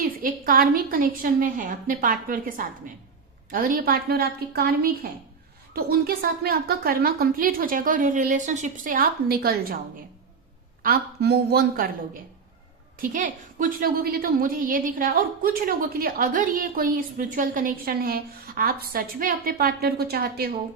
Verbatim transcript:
एक karmic connection में है अपने पार्टनर के साथ में, अगर ये पार्टनर आपकी कार्मिक है तो उनके साथ में आपका कर्मा कंप्लीट हो जाएगा और रिलेशनशिप से आप निकल जाओगे, आप मूव ऑन कर लोगे। ठीक है, कुछ लोगों के लिए तो मुझे ये दिख रहा है, और कुछ लोगों के लिए अगर ये कोई स्पिरिचुअल कनेक्शन है, आप सच में अपने पार्टनर को चाहते हो,